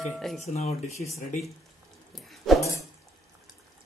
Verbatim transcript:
Okay, okay, so now dish is ready. Yeah.